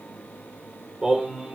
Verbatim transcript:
Om